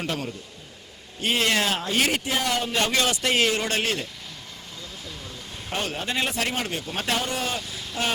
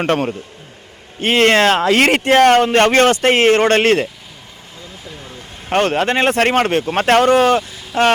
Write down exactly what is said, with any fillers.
ಮುರಿದು ಈ ಈ ರೀತಿಯ ಒಂದು ಅವ್ಯವಸ್ಥೆ ಈ ರೋಡಲ್ಲಿ ಇದೆ. ಹೌದು, ಅದನ್ನೆಲ್ಲ ಸರಿ ಮಾಡಬೇಕು. ಮತ್ತು ಅವರು